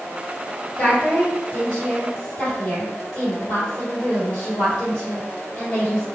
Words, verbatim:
Darker, dingier, stuffier, dim box of a room she walked into, and ladies